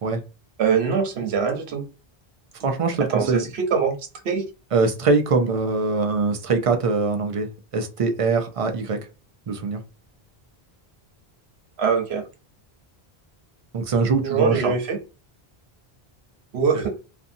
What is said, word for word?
Ouais. Heu, non, ça me dit rien du tout. Franchement, je te le Attends, ça conseille. s'écrit comment? Stray? Heu, Stray comme, heu, Stray Cat, heu, en anglais. S T R A Y, de souvenir. Ah OK. Donc c'est un jeu où tu joues Non, un j'ai jamais chat. fait. Ouais.